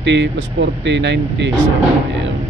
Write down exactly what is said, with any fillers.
forty plus forty, ninety. So,